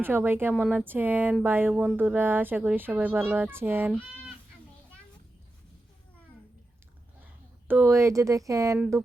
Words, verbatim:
সবাই কেমন আছেন ভাই বন্ধুরা? আশা করি সবাই ভালো আছেন। তো এই যে দেখেন